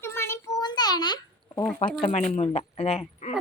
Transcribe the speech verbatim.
ഓ പത്ത് മണി മുല്ല അല്ലേ?